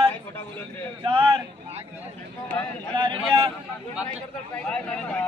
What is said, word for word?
चार